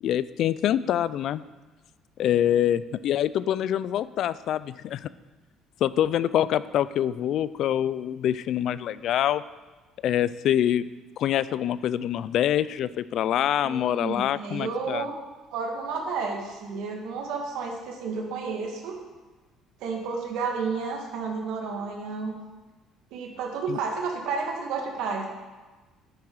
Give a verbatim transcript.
E aí fiquei encantado, né? É, e aí tô planejando voltar, sabe? Só tô vendo qual capital que eu vou, qual o destino mais legal. É, você conhece alguma coisa do Nordeste? Já foi pra lá? Mora lá? Como é que tá? Eu moro no Nordeste e algumas opções que, assim, que eu conheço tem Pouso de Galinhas, Fernando de Noronha, Pipa, tudo praia. Você gosta de praia? Como você gosta de praia?